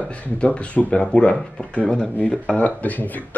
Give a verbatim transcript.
Es que me tengo que súper apurar porque me van a venir a desinfectar.